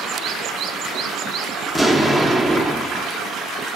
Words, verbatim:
(no speech)